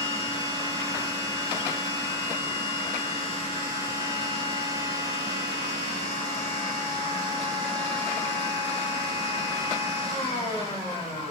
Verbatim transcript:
(no speech)